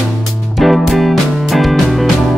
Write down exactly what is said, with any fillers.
(no speech)